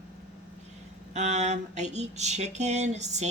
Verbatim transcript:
Um, I eat chicken,